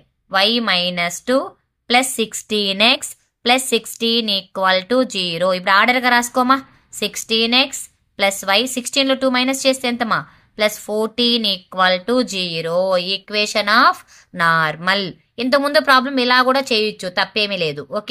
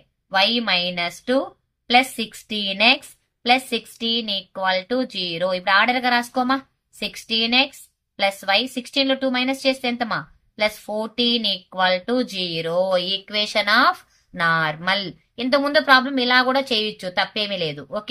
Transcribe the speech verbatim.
y minus two plus sixteen x plus sixteen equal to zero. ఇప్పుడు ఆర్డర్గా రాసుకోమా. sixteen x plus y, sixteen లో two minus చేస్తే ఎంతమా, plus fourteen equal to zero. Equation of normal. ఇంతకుముందు problem ఇలా కూడా చేయొచ్చు, తప్పేమీ లేదు. ఓకే.